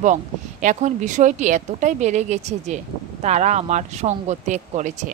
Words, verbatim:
এবং এখন বিষয়টি এতটাই বেড়ে গেছে যে তারা আমার সঙ্গ ত্যাগ করেছে।